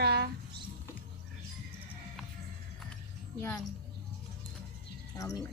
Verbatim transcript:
Yan. Daming